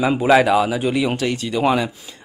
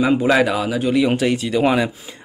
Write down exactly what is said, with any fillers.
蛮不赖的啊。那就利用这一集的话呢，